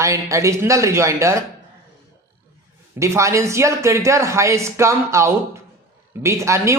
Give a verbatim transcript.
an additional rejoinder. The financial creditor has come out with a new